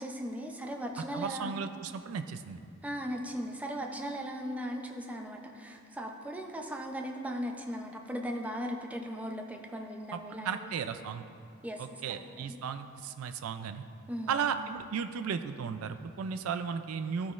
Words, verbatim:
నచ్చేసింది. సరే ఆ ఒరిజినల్ కవర్ ఎలా సాంగ్‌లో చూసినప్పుడు నచ్చేసింది. ఆ! నచ్చింది. సరే ఒరిజినల్ ఎలా ఉందా అని చూసా అనమాట. సో, అప్పుడు ఇంకా సాంగ్ అనేది బాగా నచ్చిందనమాట. అప్పుడు దాన్ని బాగా రిపీటెడ్ మోడ్‌లో పెట్టుకొని వినడం అప్పుడు ఇలా కనెక్ట్ అయ్యారా song? Yes. Yes. Okay. Correct. ఈ song this is my song అని. హ్మ్. అలా ఇప్పుడు యూట్యూబ్‌లో ఎతుకుతూ ఉంటారు. ఇప్పుడు కొన్ని సార్లు మనకి న్యూ